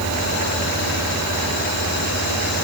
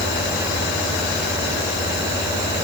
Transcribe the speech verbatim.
(no speech)